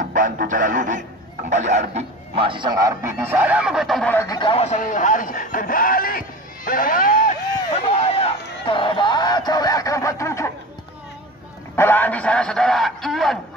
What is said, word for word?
bantu cara Ludit. Kembali Arbi, masih sang Arbi di sana menggotong bola di kawasan Haris. Kembali berawat, berbahaya, terbaca oleh akal empat puluh tujuh. Bola di sana saudara Iwan.